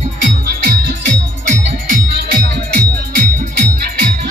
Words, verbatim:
(no speech)